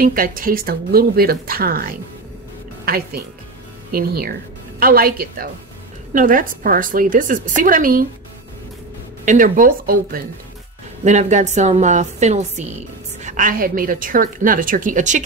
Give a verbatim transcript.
think I taste a little bit of thyme, I think, in here. I like it though. No, that's parsley. This is, see what I mean? And they're both opened. Then I've got some uh, fennel seeds. I had made a turkey, not a turkey, a chicken